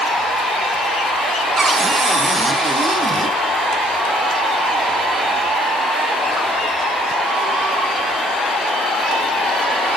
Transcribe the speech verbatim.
(no speech)